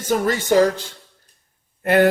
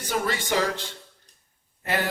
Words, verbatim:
some research, and